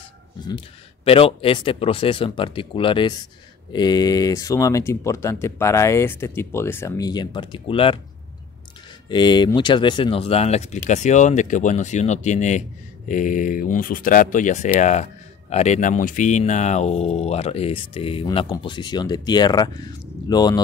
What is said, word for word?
Uh-huh. Pero este proceso en particular es eh, sumamente importante para este tipo de semilla en particular. Eh, muchas veces nos dan la explicación de que, bueno, si uno tiene eh, un sustrato, ya sea arena muy fina o este, una composición de tierra, luego nos